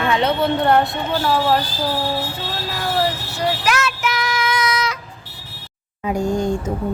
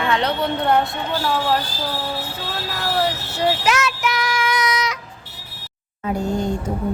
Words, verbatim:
Hello বন্ধুরা, শুভ নববর্ষ। শুভ নববর্ষ, টাটা। আরে এই তো